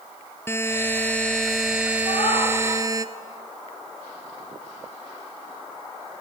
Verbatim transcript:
(no speech)